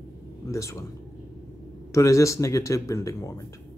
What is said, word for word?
this one, to resist negative bending moment.